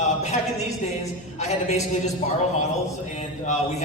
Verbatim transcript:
Uh, back in these days, I had to basically just borrow models, and uh, we had